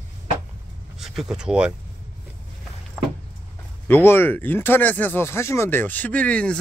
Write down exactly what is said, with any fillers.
스피커 좋아요. 요걸 인터넷에서 사시면 돼요. 십일 인승